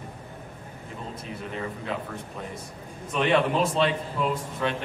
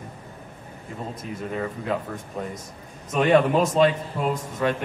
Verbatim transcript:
Give a little teaser there if we got first place. So yeah, the most liked post is right there.